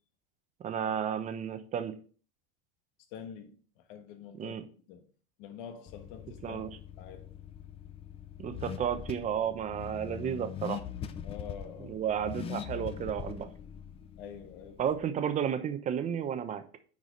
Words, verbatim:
انا من ستانلي. ستانلي، أحب المنطقة دي امم. جدا. احنا بنقعد في سلطنة تسلم يا ستانلي باشا. عادي. انت بتقعد فيها، اه ما لذيذة بصراحة. اه. وقعدتها حلوة كده وعلى البحر. ايوه ايوه. خلاص انت برضو لما تيجي تكلمني وانا معاك.